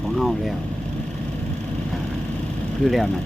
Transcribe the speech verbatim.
ของเฮาแล้วคือแล้วนะ